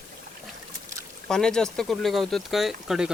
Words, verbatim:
पाणी जास्त कुर्ले गावतात काय कडे?